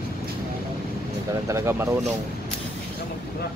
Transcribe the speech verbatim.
Hindi ka lang talaga marunong.